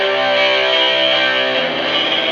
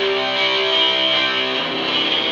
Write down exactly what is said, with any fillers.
(no speech)